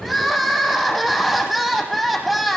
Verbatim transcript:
(no speech)